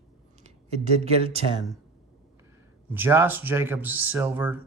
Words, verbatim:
It did get a ten. Josh Jacobs, silver.